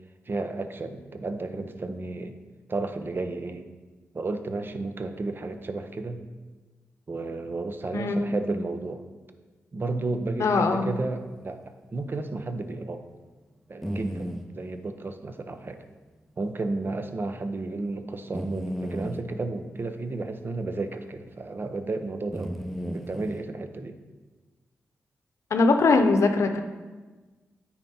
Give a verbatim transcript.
فيها اكشن، تبقى انت كده مستني تعرف اللي جاي ايه. فقلت ماشي ممكن اتجه حاجات شبه كده و- وابص عليها عشان امم. احب الموضوع. برضو باجي اه في حته اه. كده لا ممكن اسمع حد بيقرا جدا زي البودكاست مثلا او حاجه. ممكن اسمع حد بيقول قصه عموما، لكن امسك كتاب كده في ايدي بحس ان انا بذاكر كده، فانا بتضايق من الموضوع ده قوي. بتعملي ايه في الحته دي؟ انا بكره المذاكره